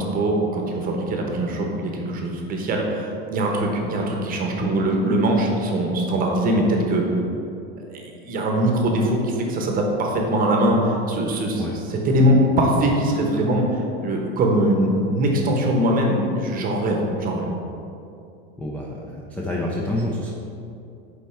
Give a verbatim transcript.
beau, quand ils vont fabriquer la prochaine chose, il y a quelque chose de spécial. Il y a un truc, il y a un truc qui change tout. Le, le manche, ils sont standardisés, mais peut-être que il y a un micro défaut qui fait que ça s'adapte parfaitement à la main. Ce, ce- Ouais. cet élément parfait qui serait vraiment le- comme une extension de moi-même, j'en rêve, j'en rêve. Bon, bah, ça t'arrivera peut-être un jour, tout ça.